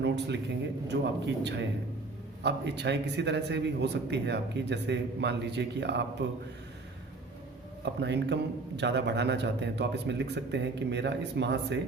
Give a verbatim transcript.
Notes लिखेंगे जो आपकी इच्छाएं हैं। अब इच्छाएं किसी तरह से भी हो सकती है आपकी, जैसे मान लीजिए कि आप अपना इनकम ज़्यादा बढ़ाना चाहते हैं, तो आप इसमें लिख सकते हैं कि मेरा इस माह से